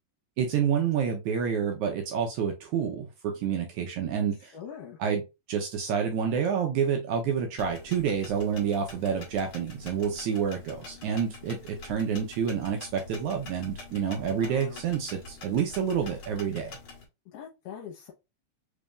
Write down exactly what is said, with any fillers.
It's in one way a barrier, but it's also a tool for communication, and Sure. I just decided one day, "Oh, I'll give it I'll give it a try. two days, I'll learn the alphabet of Japanese, and we'll see where it goes." And it it turned into an unexpected love, and, you know, every day Wow. since, it's at least a little bit every day. That that is